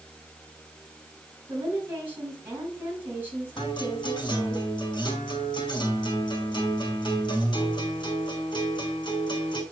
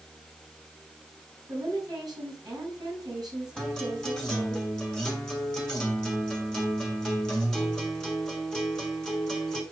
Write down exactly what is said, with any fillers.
The limitations and temptations of physics show.